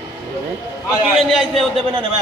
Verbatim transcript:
कितने न्याय से होते बनाने में